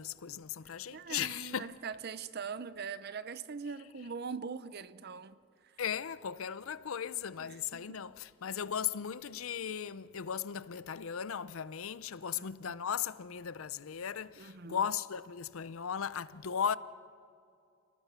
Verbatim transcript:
as coisas não são pra gente. Vai ficar testando, é melhor gastar dinheiro com um bom hambúrguer, então. É, qualquer outra coisa, mas isso aí não. Mas eu gosto muito de... Eu gosto muito da comida italiana, obviamente. Eu gosto muito da nossa comida brasileira. Uhum. Gosto da comida espanhola. Adoro